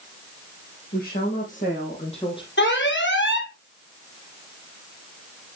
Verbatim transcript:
We shall not sail until tomorrow.